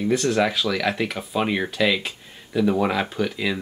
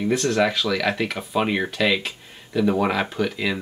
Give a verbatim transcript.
This is actually, I think, a funnier take than the one I put in